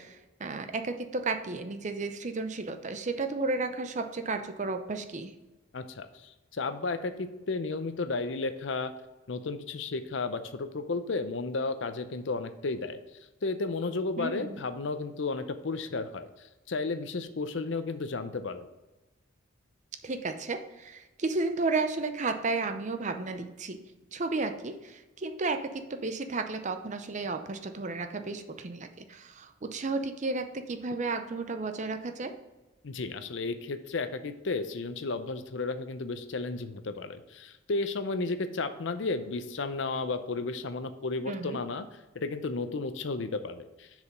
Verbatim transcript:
আ একাকিত্ব কাটিয়ে নিজের যে সৃজনশীলতা সেটা ধরে রাখার সবচেয়ে কার্যকর অভ্যাস কি? আচ্ছা। চাপ বা একাকিত্বে নিয়মিত ডায়েরি লেখা, নতুন কিছু শেখা বা ছোট প্রকল্পে মন দেওয়া কাজে কিন্তু অনেকটাই দেয়। তো এতে মনোযোগও হুম, বাড়ে, হুম। ভাবনাও কিন্তু অনেকটা পরিষ্কার হয়। চাইলে বিশেষ কৌশল নিয়েও কিন্তু জানতে পারেন। ঠিক আছে। কিছুদিন ধরে আসলে খাতায় আমিও ভাবনা লিখছি, ছবি আঁকি। কিন্তু একাকিত্ব বেশি থাকলে তখন আসলে এই অভ্যাসটা ধরে রাখা বেশ কঠিন লাগে। উৎসাহ টিকিয়ে রাখতে কিভাবে আগ্রহটা বজায় রাখা যায়? জি, আসলে এই ক্ষেত্রে একাকিত্বে সৃজনশীল অভ্যাস ধরে রাখা কিন্তু বেশ চ্যালেঞ্জিং হতে পারে। তো এ সময় নিজেকে চাপ না দিয়ে বিশ্রাম নেওয়া বা পরিবেশ সামান্য হুম, পরিবর্তন হুম। আনা, এটা কিন্তু নতুন উৎসাহ দিতে পারে।